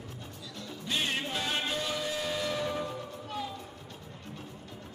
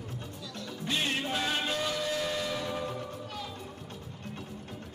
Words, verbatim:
(no speech)